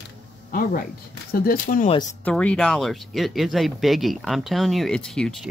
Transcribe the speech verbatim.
All right, so this one was three dollars. It is a biggie. I'm telling you, it's huge.